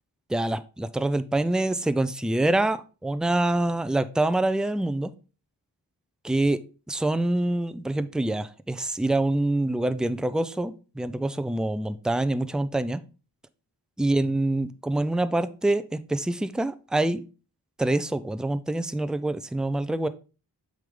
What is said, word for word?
Ya, las, las Torres del Paine se considera una, la octava maravilla del mundo, que son, por ejemplo, ya, es ir a un lugar bien rocoso, bien rocoso como montaña, mucha montaña, y en, como en una parte específica hay tres o cuatro montañas, si no recuerdo, si no mal recuerdo,